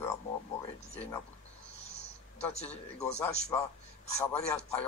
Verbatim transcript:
موقع دیگه نبود. مدتی گذشت و خبری از پیام